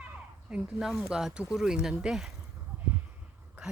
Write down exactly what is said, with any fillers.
앵두나무가 두 그루 있는데